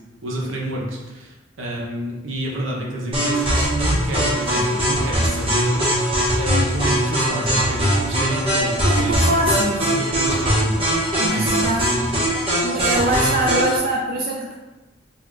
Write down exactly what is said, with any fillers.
usa frameworks. Um, e a verdade é que as empresas não querem saber, não querem saber como tu fazes. Lá está, lá está, por isso é que